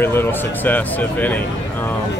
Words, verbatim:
Very little success, if any. Um,